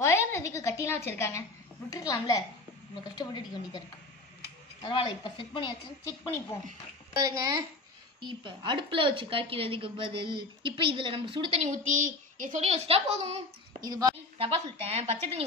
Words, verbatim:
Wire எதுக்கு கட்டிலாம் வச்சிருக்காங்க, விட்டுருக்கலாம்ல, நம்ம கஷ்டப்பட்டு அடிக்க வேண்டியதாக இருக்கு. பரவாயில்ல, இப்போ செட் பண்ணியாச்சு, செக் பண்ணிப்போம். பாருங்க, இப்போ அடுப்பில் வச்சு காய்க்கிறதுக்கு பதில் இப்போ இதில் நம்ம சுடு தண்ணி ஊற்றி சொல்லி வச்சுட்டா போதும். இது பாய் தப்பா சொல்லிட்டேன், பச்சை தண்ணி